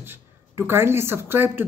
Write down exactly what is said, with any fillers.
To kindly subscribe to